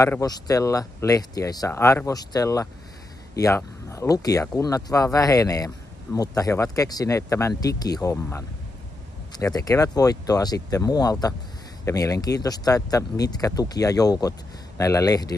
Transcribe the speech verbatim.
arvostella, lehtiä ei saa arvostella ja lukijakunnat vaan vähenee, mutta he ovat keksineet tämän digihomman ja tekevät voittoa sitten muualta. Ja mielenkiintoista, että mitkä tukijajoukot näillä lehdillä